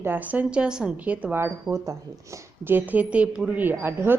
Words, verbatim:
डासांच्या संख्येत वाढ होत आहे. जेथे ते पूर्वी आढळत